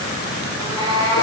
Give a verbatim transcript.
(no speech)